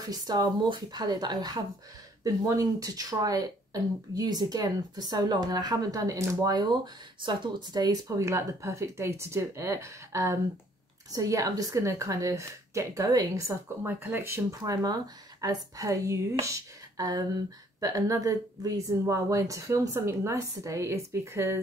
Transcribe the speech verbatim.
Style Morphe palette that I have been wanting to try and use again for so long, and I haven't done it in a while, so I thought today is probably like the perfect day to do it. Um, so yeah, I'm just gonna kind of get going. So I've got my collection primer as per usual, um, but another reason why I wanted to film something nice today is because